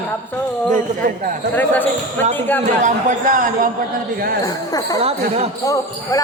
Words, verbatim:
Tapos oo. Kasi mantika ba? One part na, one part na nabigas. Wala na. Oh, wala.